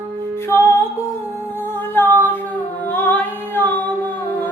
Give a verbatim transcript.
সকল